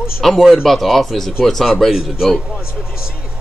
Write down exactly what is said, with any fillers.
I'm worried about the offense. Of course, Tom Brady's the GOAT.